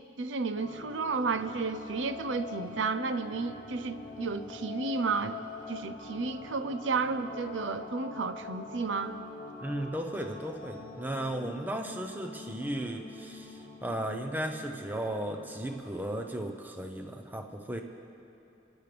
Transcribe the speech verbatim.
就是你们初中的话，就是学业这么紧张，那你们就是有体育吗？就是体育课会加入这个中考成绩吗？嗯，都会的，都会的。那我们当时是体育，啊、应该是只要及格就可以了，他不会